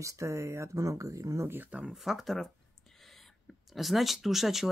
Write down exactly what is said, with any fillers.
от многих, многих там факторов. Значит, душа человека